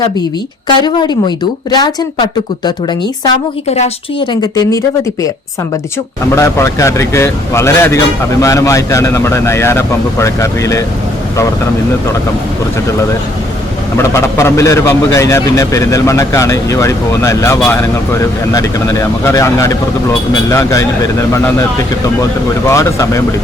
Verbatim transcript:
ബീവി, കരുവാടി മൊയ്തു, രാജൻ പട്ടുകുത്ത് തുടങ്ങി സാമൂഹിക രാഷ്ട്രീയ രംഗത്തെ നിരവധി പേർ സംബന്ധിച്ചു. നമ്മുടെ കൊഴക്കാട്ടിക്ക് വളരെയധികം അഭിമാനമായിട്ടാണ് നമ്മുടെ നയ്യാര പമ്പ് കൊഴക്കാട്ടിയിലെ പ്രവർത്തനം ഇന്ന് തുടക്കം കുറിച്ചിട്ടുള്ളത്. നമ്മുടെ പടപ്പറമ്പിലെ ഒരു പമ്പ് കഴിഞ്ഞാൽ പിന്നെ പെരിന്തൽമണ്ണക്കാണ് ഈ വഴി പോകുന്ന എല്ലാ വാഹനങ്ങൾക്കും ഒരു എണ്ണ അടിക്കണമെന്നുണ്ടെങ്കിൽ നമുക്കറിയാം അങ്ങാടിപ്പുറത്ത് ബ്ലോക്കും എല്ലാം കഴിഞ്ഞ് പെരിന്തൽമണ്ണ എത്തി കിട്ടുമ്പോൾ ഒരുപാട് സമയം പിടിക്കും.